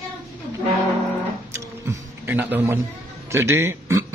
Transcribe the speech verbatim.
Enak teman-teman. Jadi